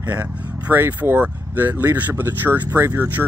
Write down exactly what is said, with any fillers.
Pray for the leadership of the church. Pray for your church